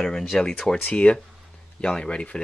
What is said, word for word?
butter and jelly tortilla. Y'all ain't ready for this.